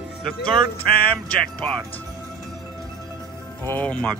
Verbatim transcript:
The third time jackpot. Oh my